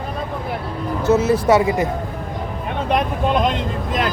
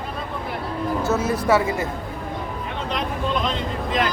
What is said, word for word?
চল্লিশ টার্গেটে।